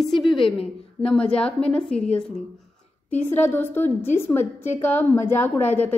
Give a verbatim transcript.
किसी भी वे में, न मजाक में न सीरियसली। तीसरा दोस्तों, जिस बच्चे का मजाक उड़ाया जाता